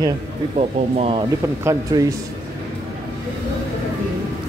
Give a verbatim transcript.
Here, people from uh, different countries